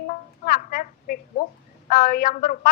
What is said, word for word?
mengakses Facebook uh, yang berupa